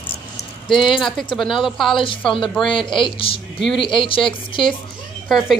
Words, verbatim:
Then I picked up another polish from the brand H Beauty H X Kiss Perfect